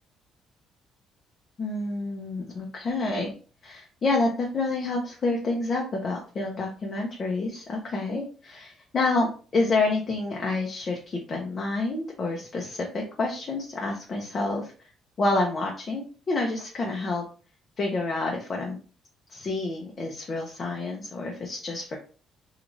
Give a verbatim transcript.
Mm, okay. Yeah, that definitely helps clear things up about field documentaries. Okay. Now, is there anything I should keep in mind or specific questions to ask myself while I'm watching? You know, just to kind of help figure out if what I'm seeing is real science or if it's just for